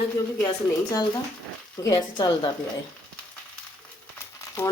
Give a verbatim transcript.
ਕਿਉਂਕਿ ਗੈਸ ਨਹੀਂ ਚੱਲਦਾ, ਗੈਸ ਚੱਲਦਾ ਪਿਆ ਹੈ।